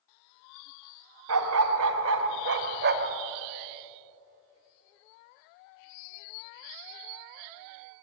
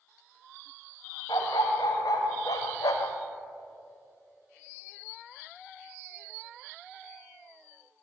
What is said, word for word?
(no speech)